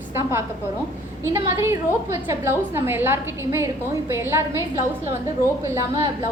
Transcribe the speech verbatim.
தான் பார்க்க போகிறோம். இந்த மாதிரி ரோப் வச்ச ப்ளவுஸ் நம்ம எல்லாருக்கிட்டையுமே இருக்கும். இப்போ எல்லாருமே ப்ளவுஸில் வந்து ரோப் இல்லாமல் ப்ளவுஸ்